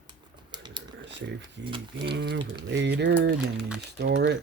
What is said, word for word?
Safekeeping for later, then you store it.